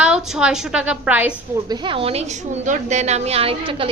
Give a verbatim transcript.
ছয়শো টাকা প্রাইস পড়বে। হ্যাঁ, অনেক সুন্দর। দেন আমি আরেকটা